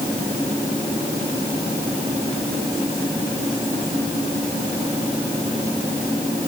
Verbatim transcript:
(no speech)